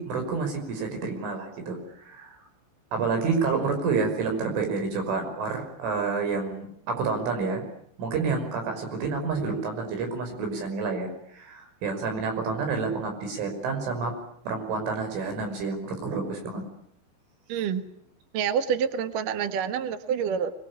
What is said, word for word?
menurutku masih bisa diterima lah gitu. Apalagi kalau menurutku ya film terbaik dari Joko Anwar uh, yang aku tonton ya, mungkin yang kakak sebutin aku masih belum tonton, jadi aku masih belum bisa nilai ya. Yang selama ini aku tonton adalah Pengabdi Setan sama Perempuan Tanah Jahanam sih, yang menurutku bagus banget. Hmm, ya aku setuju Perempuan Tanah Jahanam menurutku juga